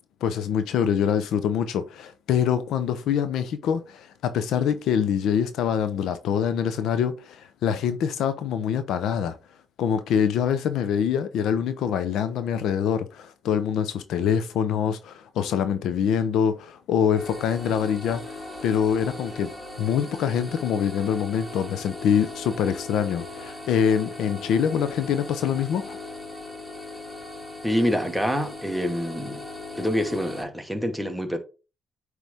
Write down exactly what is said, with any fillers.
Pues es muy chévere, yo la disfruto mucho. Pero cuando fui a México, a pesar de que el D J estaba dándola toda en el escenario, la gente estaba como muy apagada. Como que yo a veces me veía y era el único bailando a mi alrededor. Todo el mundo en sus teléfonos, o solamente viendo, o enfocada en grabar y ya. Pero era como que muy poca gente como viviendo el momento. Me sentí súper extraño. ¿En, en Chile o en Argentina pasa lo mismo? Y mira, acá, em, yo tengo que decir, bueno, la, la gente en Chile es muy